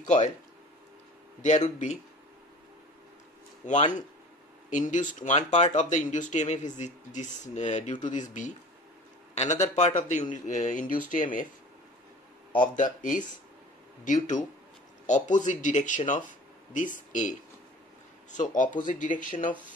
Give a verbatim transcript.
coil, there would be one induced, one part of the induced E M F is this, this uh, due to this B, another part of the uh, induced E M F of the is due to opposite direction of this A. So opposite direction of